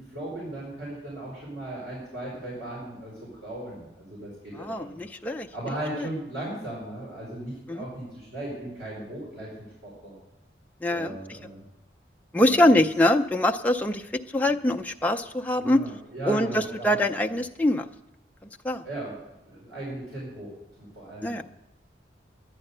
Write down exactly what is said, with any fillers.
Flow bin, dann kann ich dann auch schon mal ein, zwei, drei Bahnen, äh, so krauen. Also, das geht dann Oh, schon. nicht schlecht, Aber nicht halt schlecht. schon langsam, ne? Also, nicht Mhm. auch nicht zu schnell. Ich bin kein Hochleistungssportler. Ja, ja, sicher. Ähm, Muss ja nicht, ne? Du machst das, um dich fit zu halten, um Spaß zu haben ja, ja, und dass genau, du da klar. dein eigenes Ding machst. Ganz klar. Ja, das eigene Tempo zum vor Ja, ja. allem.